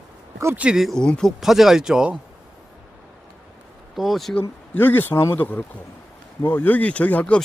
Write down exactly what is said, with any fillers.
껍질이 움푹 파져가 있죠. 또 지금 여기 소나무도 그렇고 뭐 여기 저기 할 거 없이